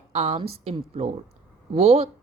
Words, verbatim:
arms implode. वो